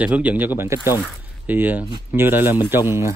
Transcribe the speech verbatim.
Để hướng dẫn cho các bạn cách trồng thì như đây là mình trồng